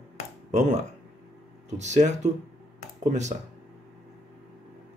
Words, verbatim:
Vamos lá. Tudo certo? Começar.